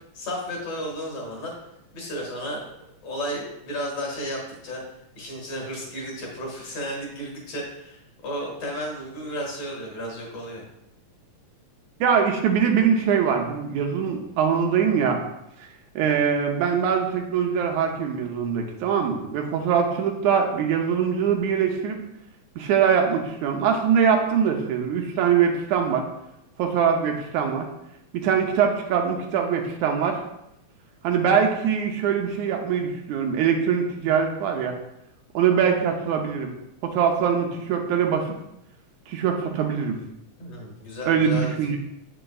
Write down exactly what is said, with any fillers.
Saf ve toy olduğun zaman da bir süre sonra olay biraz daha şey yaptıkça, işin içine hırs girdikçe, profesyonellik girdikçe o temel duygu biraz şey oluyor, biraz yok oluyor. Ya işte bir de benim şey var, yazılım alanındayım ya, e, ben bazı teknolojilere hakimim yazılımdaki, tamam mı? Ve fotoğrafçılıkla bir yazılımcılığı birleştirip bir şeyler yapmak istiyorum. Aslında yaptım da istedim. Üç tane web sitem var, fotoğraf web sitem var. Bir tane kitap çıkardım, kitap web sitem var. Hani belki şöyle bir şey yapmayı düşünüyorum, elektronik ticaret var ya, onu belki atılabilirim. Fotoğraflarımı tişörtlere basıp tişört satabilirim. Hı, güzel, öyle güzel. Bir düşünce.